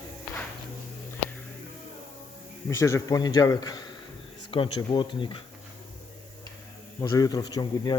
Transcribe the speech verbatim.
Myślę, że w poniedziałek skończę błotnik. Może jutro w ciągu dnia.